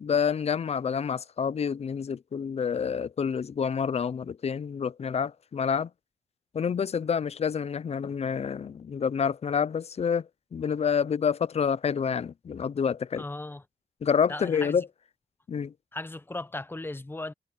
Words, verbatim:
بنجمع بجمع أصحابي وبننزل كل كل أسبوع مرة أو مرتين نروح نلعب في ملعب وننبسط بقى. مش لازم إن إحنا ن- نبقى بنعرف نلعب، بس بنبقى بيبقى فترة حلوة يعني، بنقضي وقت حلو. اه، جربت لا، الحجز الرياضات؟ مم. حجز الكرة بتاع كل اسبوع